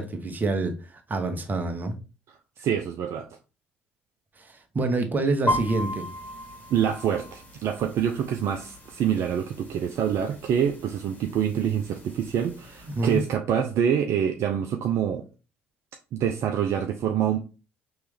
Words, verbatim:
artificial avanzada, ¿no? Sí, eso es verdad. Bueno, ¿y cuál es la siguiente? La fuerte. La fuerte yo creo que es más similar a lo que tú quieres hablar, que pues es un tipo de inteligencia artificial que es Mm, capaz de, eh, llamémoslo como, desarrollar de forma un